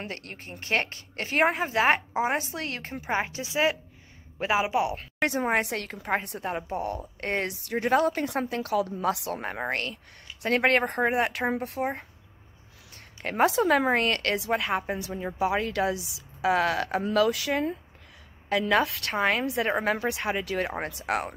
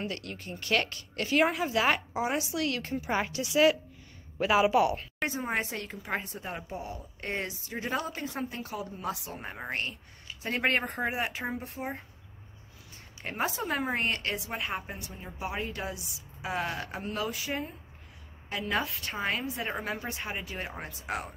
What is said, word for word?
that you can kick. If you don't have that, honestly, you can practice it without a ball. The reason why I say you can practice without a ball is you're developing something called muscle memory. Has anybody ever heard of that term before? Okay, muscle memory is what happens when your body does uh, a motion enough times that it remembers how to do it on its own.